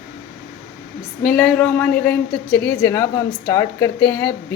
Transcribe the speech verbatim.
बिस्मिल्लाहिर्रहमानिर्रहीम। तो चलिए जनाब हम स्टार्ट करते हैं